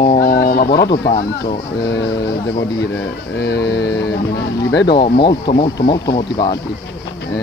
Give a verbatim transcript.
Ho lavorato tanto, eh, devo dire, eh, li vedo molto molto molto motivati.